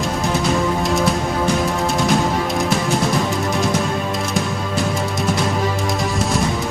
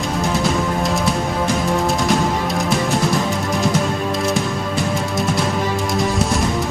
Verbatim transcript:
(no speech)